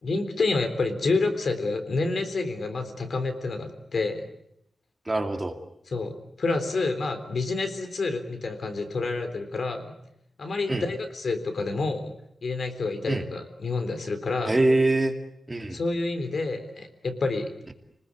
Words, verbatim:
リンクトインはやっぱりじゅうろくさいとか年齢制限がまず高めっていうのがあって、なるほど。そう、プラス、まあビジネスツールみたいな感じで捉えられてるから、あまり大うん。学生とかでも入れない人がいたりとうん。か、日本ではするから、へえ。うん。そういう意味で、やっぱり、うん